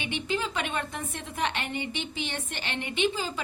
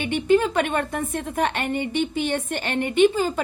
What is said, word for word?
ADP में परिवर्तन से तथा एनएडीपीएस से एनएडीपी में